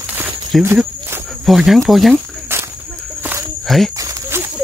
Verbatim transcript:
เดี๋ยวเดี๋ยวพอยังพอยังเฮ้ย